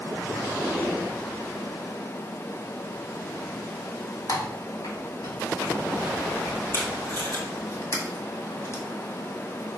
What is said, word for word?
(no speech)